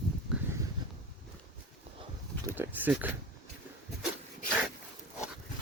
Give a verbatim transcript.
Tutaj cyk.